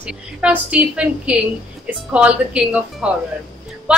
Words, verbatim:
Now, Stephen King is called the king of horror.